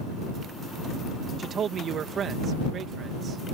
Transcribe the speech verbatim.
She told me you were friends, great friends.